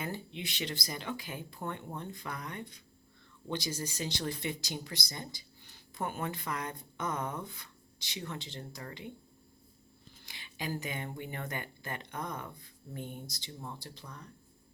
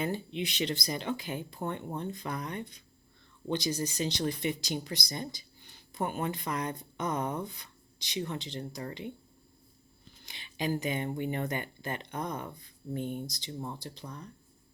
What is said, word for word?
And you should have said, okay, zero point one five, which is essentially fifteen percent, zero point one five of two hundred thirty. And then we know that that of means to multiply.